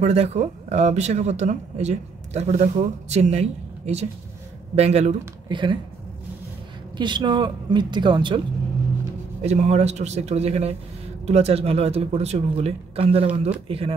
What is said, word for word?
তারপরে দেখো বিশাখাপত্তনম, এই যে। তারপরে দেখো চেন্নাই, এই যে বেঙ্গালুরু, এখানে কৃষ্ণ মৃত্তিকা অঞ্চল, এই যে মহারাষ্ট্র সেক্টরে যেখানে তুলা চাষ ভালো হয়, তুমি পড়েছো ভূগোলে। কান্দালা বন্দর এখানে